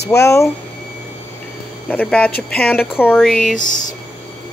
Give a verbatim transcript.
as well. Another batch of Panda Cories.